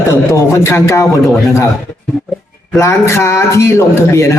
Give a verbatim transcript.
เติบโตค่อนข้างก้าวกระโดดนะครับร้านค้าที่ลงทะเบียน